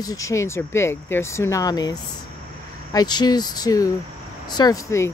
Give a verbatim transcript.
The chains are big. They're tsunamis. I choose to surf the